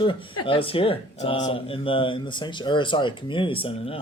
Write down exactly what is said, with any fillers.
I was here uh, awesome. in the in the sanctuary, or sorry, community center now.